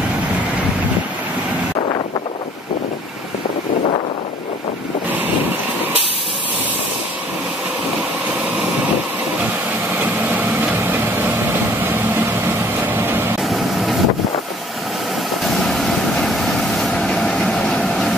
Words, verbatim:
(no speech)